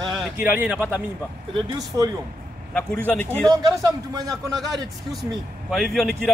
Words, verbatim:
Nikiralia inapata mimba. Reduce volume. Na kuuliza nikira. Unaongelesha mtu mwenye akona gari, excuse me. Kwa hivyo nikira